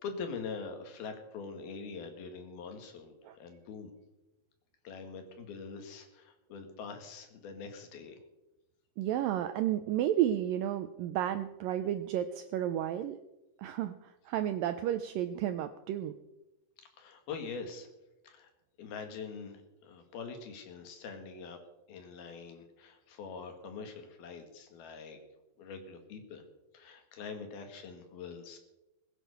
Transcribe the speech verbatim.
Put them in a flood prone area during monsoon, and boom, climate bills will pass the next day. Yeah, and maybe, you know, ban private jets for a while. I mean, that will shake them up too. Oh, yes, imagine uh, politicians standing up in line for commercial flights like regular people. Climate action will